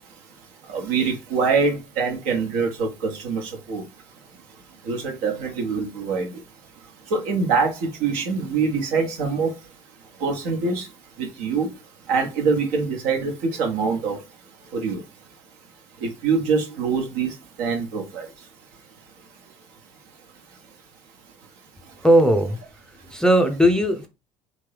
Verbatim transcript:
Uh, we required ten candidates of customer support. You said definitely we will provide you. So in that situation, we decide some of percentage with you, and either we can decide the fixed amount of for you. If you just close these ten profiles, Oh, so do you